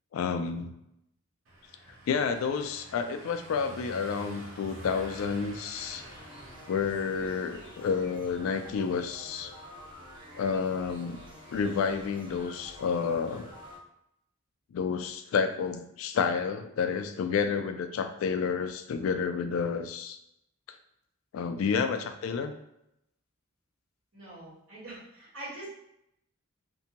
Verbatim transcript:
Um, yeah, those uh, it was probably around two thousands where uh, Nike was um, reviving those uh, those type of style. That is together with the Chuck Taylors, together with the. s- Um, do you have a Chuck Taylor?